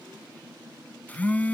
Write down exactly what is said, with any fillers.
(no speech)